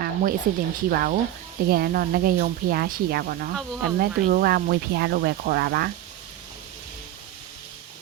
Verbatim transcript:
မွေအစ်စ်တင်မရှိပါဘူးတကယ်တော့ငကယုံဖျားရှိတာပေါ့နော်ဒါပေမဲ့သူတို့ကမွေဖျားလို့ပဲခေါ်တာပါ